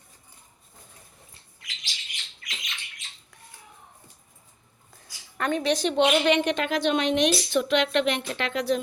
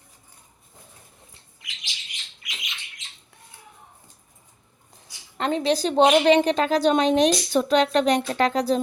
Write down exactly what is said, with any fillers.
আমি বেশি বড় ব্যাংকে টাকা জমাই নেই, ছোট একটা ব্যাংকে টাকা জমাই।